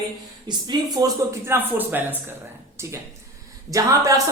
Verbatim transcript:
Spring force को कितना force balance कर रहा है, ठीक है। जहां पे आप